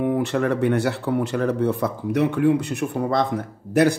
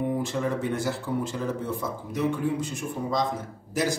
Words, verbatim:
وان شاء الله ربي نجاحكم وان شاء الله ربي يوفقكم. دونك اليوم باش نشوفوا مع بعضنا درس